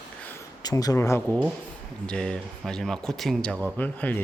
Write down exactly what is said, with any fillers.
청소를 하고 이제 마지막 코팅 작업을 할 예정입니다.